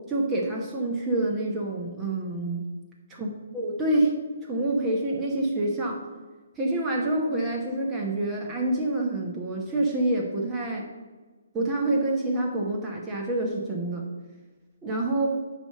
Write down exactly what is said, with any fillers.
就给他送去了那种，嗯，宠物对，宠物培训那些学校，培训完之后回来就是感觉安静了很多，确实也不太不太会跟其他狗狗打架，这个是真的。然后